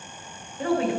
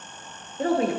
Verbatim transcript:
It'll be